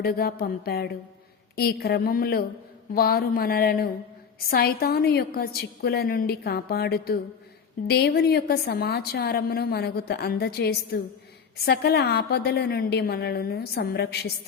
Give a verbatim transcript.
తోడుగా పంపాడు. ఈ క్రమంలో వారు మనలను సైతాను యొక్క చిక్కుల నుండి కాపాడుతూ దేవుని యొక్క సమాచారమును మనకు అందచేస్తూ సకల ఆపదల నుండి మనలను సంరక్షిస్తున్నారు.